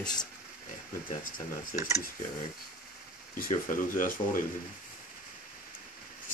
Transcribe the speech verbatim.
Yes. Ja, men deres standardiserede skiskør er jo ikke... De skal jo falde ud til deres fordel.